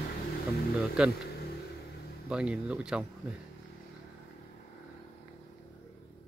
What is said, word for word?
tầm nửa cân. Bác nhìn độ trong đây.